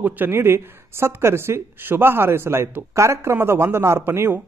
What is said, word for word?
ಗುಚ್ಛ ನೀಡಿ ಸತ್ಕರಿಸಿ ಶುಭ ಹಾರೈಸಲಾಯಿತು. ಕಾರ್ಯಕ್ರಮದ ವಂದನಾರ್ಪಣೆಯು